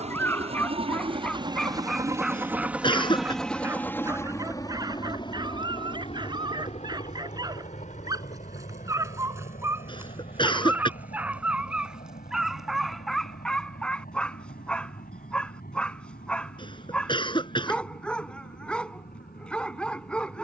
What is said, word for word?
(no speech)